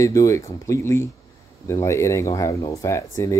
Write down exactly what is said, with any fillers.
They do it completely, then like it ain't gonna have no fats in it.